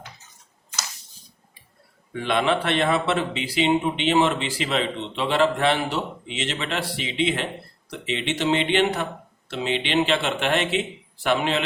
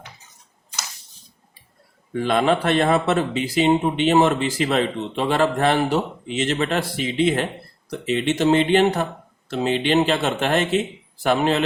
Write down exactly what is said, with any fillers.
लाना था यहाँ पर B C into D M और बी सी बाई टू। तो अगर आप ध्यान दो, ये जो बेटा सी डी है तो ए डी तो मीडियन था, तो मीडियन क्या करता है कि सामने वाले